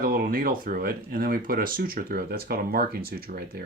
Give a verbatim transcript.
a little needle through it, and then we put a suture through it. That's called a marking suture right there.